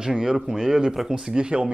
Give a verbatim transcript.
dinheiro com ele para conseguir realmente